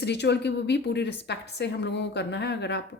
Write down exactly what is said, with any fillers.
Ritual की वो भी पूरी रिस्पेक्ट से हम लोगों को करना है। अगर आप